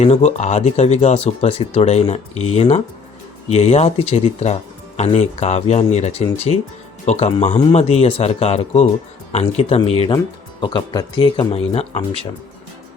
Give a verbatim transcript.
తెలుగు ఆదికవిగా సుప్రసిద్ధుడైన ఈయన యయాతి చరిత్ర అనే కావ్యాన్ని రచించి ఒక మహమ్మదీయ సర్కారుకు అంకితమీయడం ఒక ప్రత్యేకమైన అంశం.